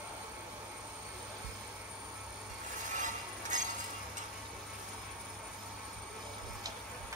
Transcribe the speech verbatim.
(no speech)